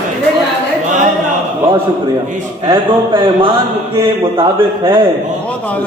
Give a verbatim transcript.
बहुत शुक्रिया। ऐ तो पैमान के मुताबिक है।